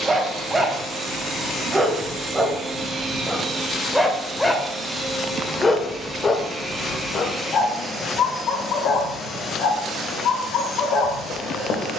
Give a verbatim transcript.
(no speech)